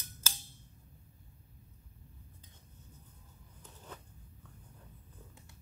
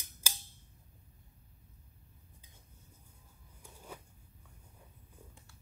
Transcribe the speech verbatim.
(no speech)